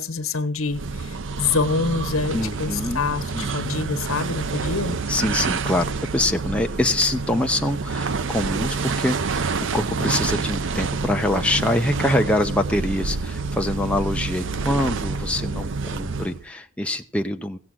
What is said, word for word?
sensação de zonza, de Uhum. cansaço, de fadiga, sabe, no teu dia? Sim, sim, claro, eu percebo, né. Esses sintomas são comuns, porque o corpo precisa de um tempo para relaxar e recarregar as baterias, fazendo analogia aí, quando você não cumpre esse período